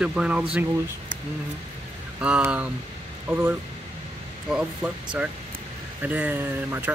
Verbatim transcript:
Still playing all the single loose. Mm-hmm. Um, overload, or overflow, sorry. And then my track.